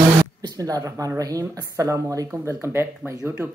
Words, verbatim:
बिस्मिल्लाहिर्रहमानिर्रहीम, अस्सलामुअलैकुम, welcome back to my YouTube